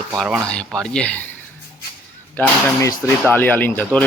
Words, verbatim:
પારવાના છે પાડીએ કારણ કે મિસ્ત્રી તાલી આલીને જતો રહ્યો.